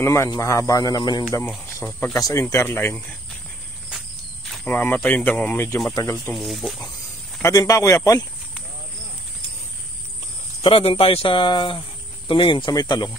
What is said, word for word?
naman, mahaba na naman yung damo. So pagka sa interline, mamamatay yung damo, medyo matagal tumubo. Atin pa Kuya Paul? Tara, doon tayo sa tumingin sa may talong.